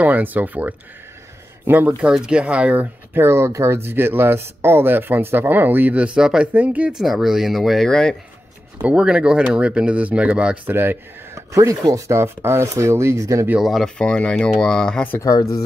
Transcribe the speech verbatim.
so on and so forth. Numbered cards get higher, parallel cards get less, all that fun stuff. I'm going to leave this up. I think it's not really in the way, right? But we're going to go ahead and rip into this mega box today. Pretty cool stuff. Honestly, the league is going to be a lot of fun. I know uh, House of Cards is